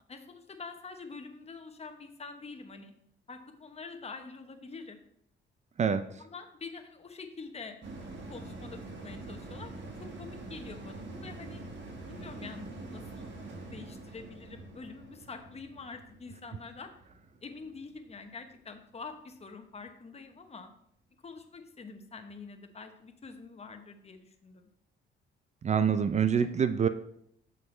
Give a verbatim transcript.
Hani, sonuçta ben sadece bölümümden oluşan bir insan değilim, hani, farklı konulara da dâhil olabilirim. Evet. Ama beni, hani, o şekilde konuşmada tutmaya çalışıyorlar. Çok komik geliyor bana bu ve, hani, bilmiyorum, yani, bunu nasıl değiştirebilirim? Bölümümü saklayayım mı artık insanlardan? Emin değilim, yani, gerçekten tuhaf bir sorun, farkındayım ama bir konuşmak istedim seninle yine de. Belki bir çözümü vardır diye düşündüm. Anladım. Öncelikle bö